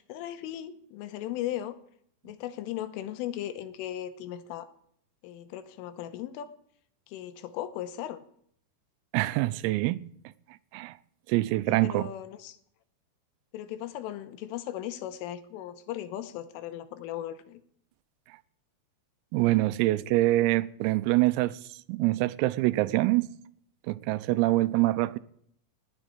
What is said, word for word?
La otra vez vi, me salió un video de este argentino que no sé en qué, en qué team está, eh, creo que se llama Colapinto, que chocó, puede ser, Sí, sí, sí, Franco. pero no sé. Pero ¿qué pasa con, qué pasa con eso? O sea, es como súper riesgoso estar en la Fórmula Uno al final. Bueno, sí, es que, por ejemplo, en esas, en esas clasificaciones, toca hacer la vuelta más rápida.